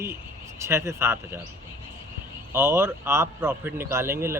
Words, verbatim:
छः से सात हज़ार और आप प्रॉफिट निकालेंगे